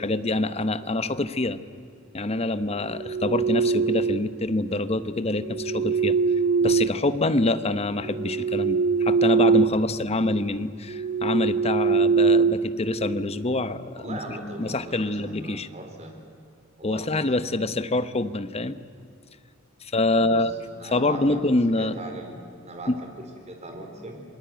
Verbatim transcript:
الحاجات دي انا انا انا شاطر فيها. يعني انا لما اختبرت نفسي وكده في الميد ترم والدرجات وكده لقيت نفسي شاطر فيها. بس كحبا لا، انا ما احبش الكلام ده. حتى انا بعد ما خلصت العملي من عملي بتاع ب- باكت تريسر من اسبوع، مسحت اه انت مسحت مسحته اصلا؟ الابليكيشن. الحوار سهل. هو سهل، بس بس الحوار حبا، فاهم؟ ف بص انا فبرضه هبعت لك كورس ممكن. كده تعلمني، هبعت لك كورس كده على الواتساب.